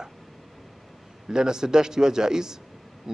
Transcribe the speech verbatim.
لە نەسرداشتی وە جائز